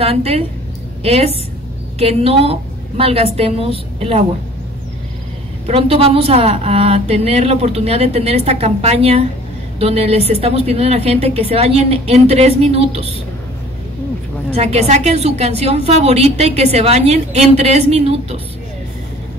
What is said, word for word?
importante es que no malgastemos el agua. Pronto vamos a, a tener la oportunidad de tener esta campaña donde les estamos pidiendo a la gente que se bañen en tres minutos. O sea, que saquen su canción favorita y que se bañen en tres minutos.